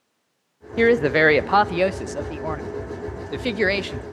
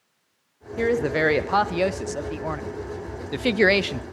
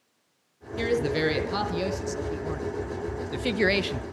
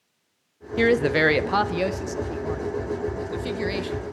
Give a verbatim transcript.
Here is the very apotheosis of the ornament, the figuration